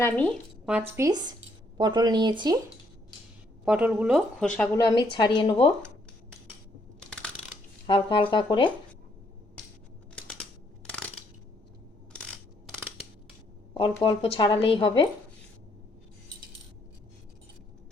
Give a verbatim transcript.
আমি পাঁচ পিস পটল নিয়েছি। পটলগুলো খোসাগুলো আমি ছাড়িয়ে নেব হালকা হালকা করে। অল্প অল্প ছাড়ালেই হবে।